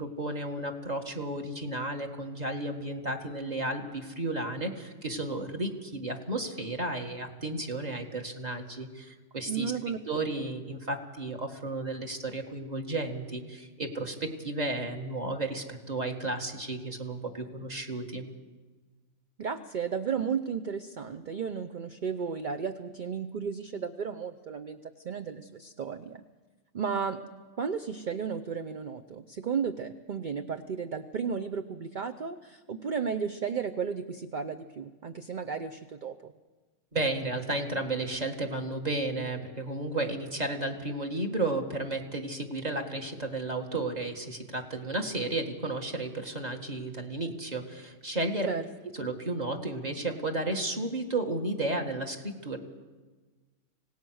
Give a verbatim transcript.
Propone un approccio originale con gialli ambientati nelle Alpi friulane che sono ricchi di atmosfera e attenzione ai personaggi. Questi Non lo conoscevo. scrittori infatti offrono delle storie coinvolgenti e prospettive nuove rispetto ai classici che sono un po' più conosciuti. Grazie, è davvero molto interessante. Io non conoscevo Ilaria Tuti e mi incuriosisce davvero molto l'ambientazione delle sue storie. Ma quando si sceglie un autore meno noto, secondo te conviene partire dal primo libro pubblicato oppure è meglio scegliere quello di cui si parla di più, anche se magari è uscito dopo? Beh, in realtà entrambe le scelte vanno bene, perché comunque iniziare dal primo libro permette di seguire la crescita dell'autore e se si tratta di una serie di conoscere i personaggi dall'inizio. Scegliere il Certo. titolo più noto invece può dare subito un'idea della scrittura